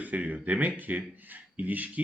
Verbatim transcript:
gösteriyor. Demek ki ilişki